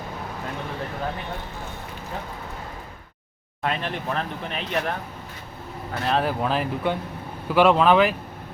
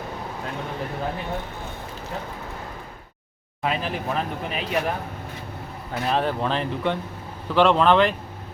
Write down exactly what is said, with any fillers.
Finally ભણાની દુકાને આવી ગયા હતા અને આ છે ભણાની દુકાન. શું કરો ભણાભાઈ?